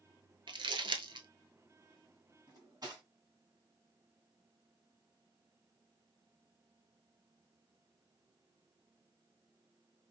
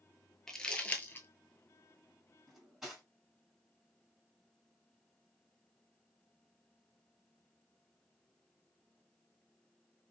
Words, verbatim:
(no speech)